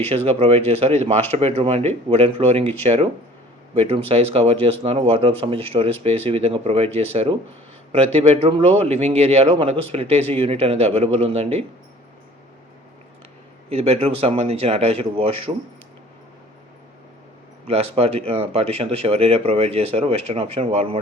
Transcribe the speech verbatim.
స్పేషియస్గా ప్రొవైడ్ చేశారు. ఇది మాస్టర్ బెడ్రూమ్ అండి, వుడెన్ ఫ్లోరింగ్ ఇచ్చారు. బెడ్రూమ్ సైజ్ కవర్ చేస్తున్నాను. వార్డ్రోబ్ సంబంధించి స్టోరేజ్ స్పేస్ ఈ విధంగా ప్రొవైడ్ చేశారు. ప్రతి బెడ్రూమ్లో లివింగ్ ఏరియాలో మనకు స్ప్లిట్ ఏసీ యూనిట్ అనేది అవైలబుల్ ఉందండి. ఇది బెడ్రూమ్కి సంబంధించిన attached washroom. Glass party పార్టీషన్తో shower area provide చేశారు. Western option wall